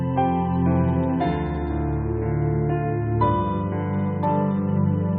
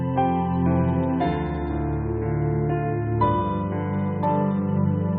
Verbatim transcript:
(no speech)